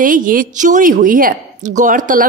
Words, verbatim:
ये चोरी हुई है। गौरतलब